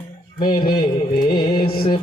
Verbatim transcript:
मेरे देश